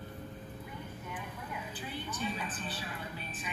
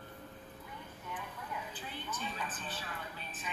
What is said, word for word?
Train to U N C Charlotte Main Station.